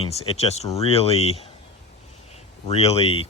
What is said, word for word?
It just really, really